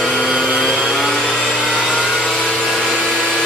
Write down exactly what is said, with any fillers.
(no speech)